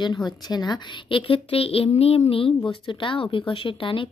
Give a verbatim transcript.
হচ্ছে না, এক্ষেত্রে এমনি এমনি বস্তুটা অভিকর্ষের টানে